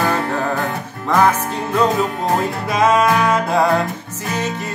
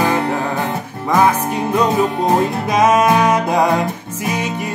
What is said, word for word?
mas que não me opõe nada. Se